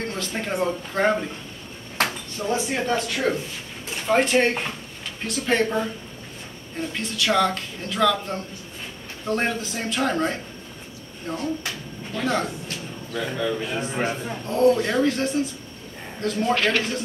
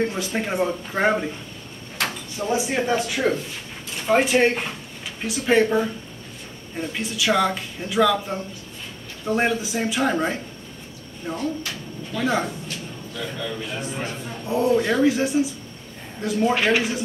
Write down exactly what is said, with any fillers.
was thinking about gravity. So let's see if that's true. If I take a piece of paper and a piece of chalk and drop them, they'll land at the same time, right? No? Why not? Oh, air resistance? There's more air resistance